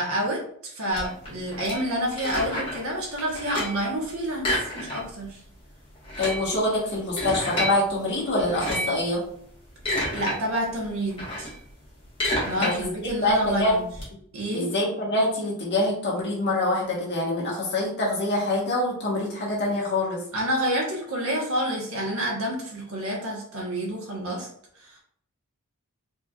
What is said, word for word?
اوت، فالايام اللي انا فيها اوت كده بشتغل فيها اونلاين وفريلانس مش اكتر. طيب وشغلك في المستشفى تبع التمريض ولا الاخصائيه؟ لا تبع التمريض. ايه ازاي اتجهتي لاتجاه التمريض مره واحده كده؟ يعني من اخصائيه تغذيه حاجه والتمريض حاجه تانية خالص. انا غيرت الكليه خالص، يعني انا قدمت في الكليه بتاعه التمريض وخلصت